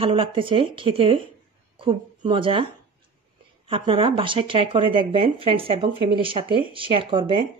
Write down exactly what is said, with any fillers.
ভালো লাগতেছে খেতে, খুব মজা। আপনারা বাসায় ট্রাই করে দেখবেন, ফ্রেন্ডস এবং ফ্যামিলির সাথে শেয়ার করবেন।